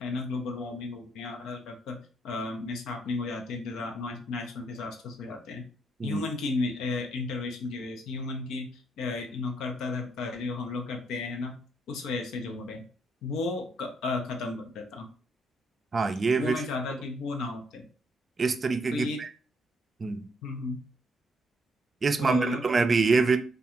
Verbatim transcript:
है ना, global warming हो गया, अलग-अलग मिसहैपनिंग हो जाते हैं, डिज़ा नेचुरल डिज़ास्टर्स हो जाते हैं। हुँ। ह्यूमन की इंटरवेंशन की वजह से, ह्यूमन की यू नो करता धरता जो हम लोग करते हैं ना, उस वजह से जो हो रहे हैं वो क- अ, खत्म कर देता हूँ। हाँ, ये वो मैं चाहता विश्व कि वो ना होते। इस तरीके तो की, ये हम्म, हम्म, हम्म, इस तो मामले में तो मैं भी ये